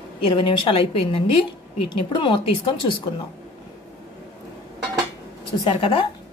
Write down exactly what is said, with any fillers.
ఇరవై నిమిషాలు అయిపోయిందండి. వీటిని ఇప్పుడు మూత తీసుకొని చూసుకుందాం. చూసారు కదా,